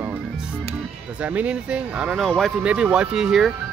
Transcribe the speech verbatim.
Bonus. Does that mean anything? I don't know. Wifey, maybe wifey here